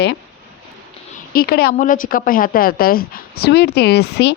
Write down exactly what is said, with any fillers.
ಈ ಕಡೆ ಅಮೂಲ ಚಿಕ್ಕಪ್ಪ ಹೇಳ್ತಾ ಇರ್ತಾರೆ, ಸ್ವೀಟ್ ತಿನ್ನಿಸಿ